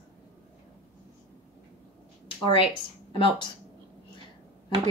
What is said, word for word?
All right, I'm out.